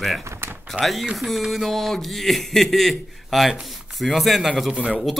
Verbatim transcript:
ね、開封の儀はい。すいません。なんかちょっとね、音